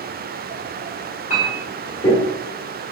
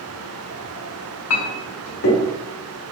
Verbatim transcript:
(no speech)